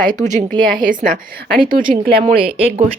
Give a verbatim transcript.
तू जिंकली आहेस ना, आणि तू जिंकल्यामुळे एक गोष्ट